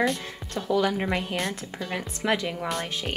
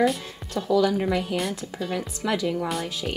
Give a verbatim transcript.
to hold under my hand to prevent smudging while I shave.